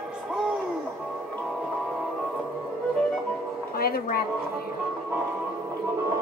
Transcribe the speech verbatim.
Why are the rabbits here?